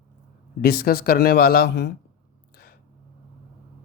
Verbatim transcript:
discuss करने वाला हूँ